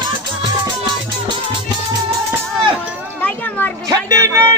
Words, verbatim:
ਛੱਡੀ